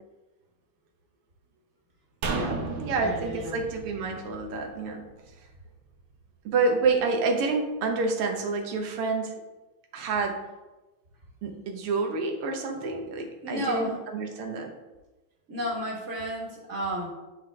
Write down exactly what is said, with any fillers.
Yeah, I think it's like to be mindful of that. Yeah. But wait, I, I didn't understand. So like your friend had n- jewelry or something? Like I didn't No, understand that. no, my friend. Um,